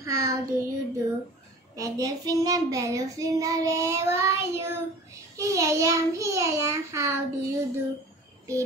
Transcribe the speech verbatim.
How do you do? Little finger, bellow finger, where are you? Here I am, here I am, how do you do?